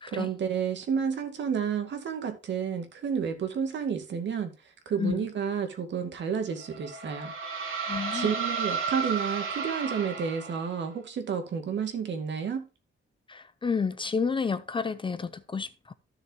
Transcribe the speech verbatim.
그래. 그런데 심한 상처나 화상 같은 큰 외부 손상이 있으면 그 음. 무늬가 조금 달라질 수도 있어요. 지문의 아. 역할이나 필요한 점에 대해서 혹시 더 궁금하신 게 있나요? 음, 지문의 역할에 대해 더 듣고 싶어.